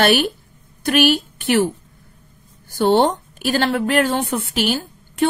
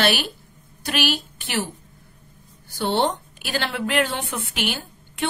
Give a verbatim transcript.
by three q. So, இது நம்ம எப்படி எழுதுவோம் fifteen. Q